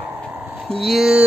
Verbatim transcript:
Yeah.